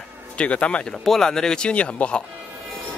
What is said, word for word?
这个丹麦去了。波兰的这个经济很不好，